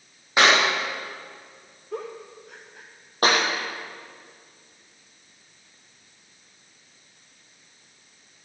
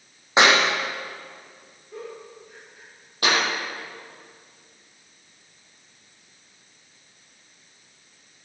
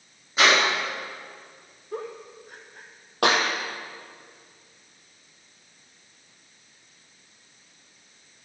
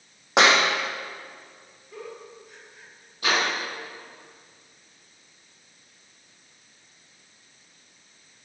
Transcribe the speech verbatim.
(no speech)